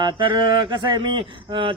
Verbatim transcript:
तर कसं आहे मी